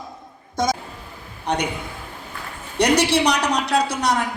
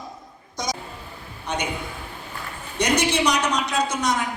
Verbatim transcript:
అదే ఎందుకు ఈ మాట మాట్లాడుతున్నానంటే